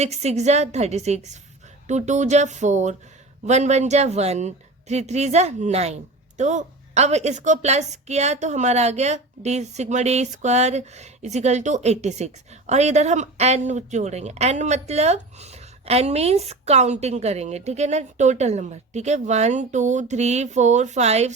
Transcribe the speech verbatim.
six six जा thirty-six, two two जा four, one one जा one, three three जा nine। तो अब इसको प्लस किया तो हमारा आ गया D sigma D square is equal to eighty six. और इधर हम एन जोड़ेंगे, एन मतलब एन मीन्स काउंटिंग करेंगे, ठीक है ना, टोटल नंबर, ठीक है, one two three four five